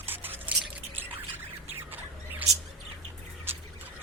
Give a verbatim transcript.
(no speech)